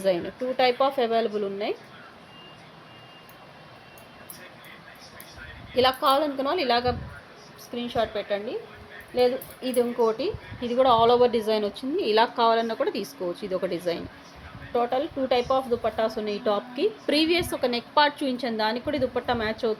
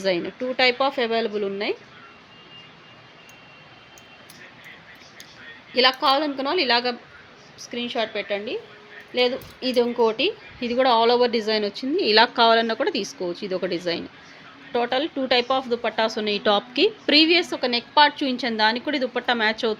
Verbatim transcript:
Design two type of available ఉన్నాయి. ఇలా కావాలనుకున్న వాళ్ళు ఇలాగ స్క్రీన్ షాట్ పెట్టండి. లేదు ఇది ఇంకోటి, ఇది కూడా ఆల్ ఓవర్ డిజైన్ వచ్చింది, ఇలా కావాలన్నా కూడా తీసుకోవచ్చు. ఇది ఒక design. Total two type of dupattas ఉన్నాయి ఈ టాప్కి. ప్రీవియస్ ఒక నెక్ పార్ట్ చూపించాను, దానికి కూడా దుపట్టా మ్యాచ్ అవుతుంది.